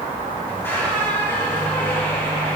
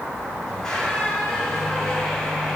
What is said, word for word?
(no speech)